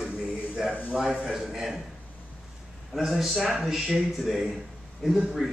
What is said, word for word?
me that life has an end. And as I sat in the shade today, in the breeze,